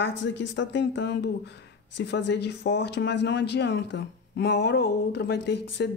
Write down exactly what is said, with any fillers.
partes aqui está tentando se fazer de forte, mas não adianta. Uma hora ou outra vai ter que ceder.